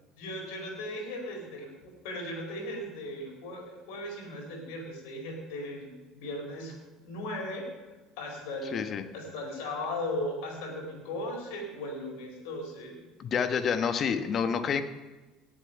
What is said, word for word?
Yo, yo no te dije desde el, pero yo no te dije desde el jue- jueves, sino desde el viernes. Te dije del viernes nueve hasta Sí, el, sí. hasta el sábado, hasta el domingo once o el lunes doce. Ya, ya, ya, no, sí, no, no caí